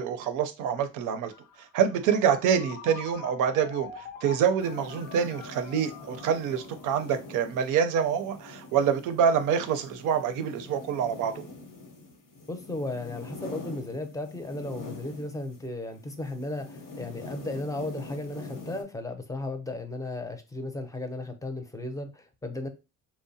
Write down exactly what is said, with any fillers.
وخلّصت وعملت اللي عملته، هل بترجع تاني، تاني يوم أو بعدها بيوم تزوّد المخزون تاني وتخلّيه وتخلّي الstock عندك مليان زي ما هو، والّا بتقول بقى لمّا يخلص الأسبوع أبقى أجيب الأسبوع كلّه على بعضه؟ بُص، هو يعني على حسب برضه الميزانية بتاعتي، أنا لو ميزانيتي مثلًا ت يعني تسمح إن أنا يعني أبدأ إن أنا أعوّض الحاجة اللي أنا خدتها، فلأ بصراحة بابدأ إن أنا أشتري مثلًا الحاجة اللي أنا خدتها من الفريزر، بابدأ إن